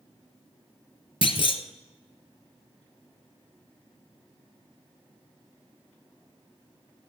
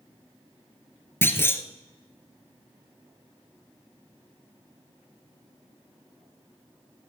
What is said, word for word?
(no speech)